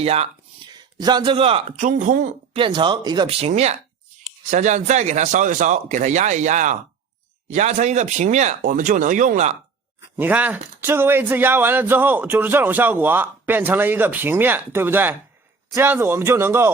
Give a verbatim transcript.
压，让这个中空变成一个平面，像这样再给它烧一烧，给它压一压啊，压成一个平面，我们就能用了。你看这个位置压完了之后，就是这种效果，变成了一个平面，对不对？这样子我们就能够